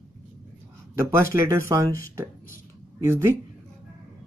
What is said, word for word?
The first letter from is the